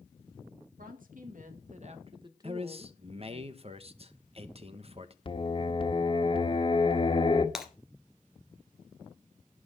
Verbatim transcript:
Vronsky meant that after the duel... Paris, May first, eighteen forty.